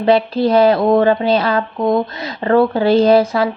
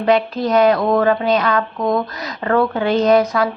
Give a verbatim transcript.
बैठी है और अपने आप को रोक रही है, शांत